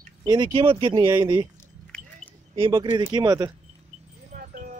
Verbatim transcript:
इनकी कीमत कितनी है? इंदी ई बकरी की कीमत